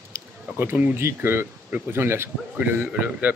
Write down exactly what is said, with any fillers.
Alors, quand on nous dit que le président de la, que le, le, la